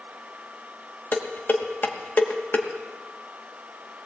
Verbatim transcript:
(no speech)